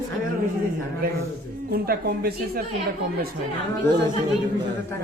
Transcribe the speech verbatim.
কোনটা কম বেশি আছে আর কোনটা কম বেশি হয় না।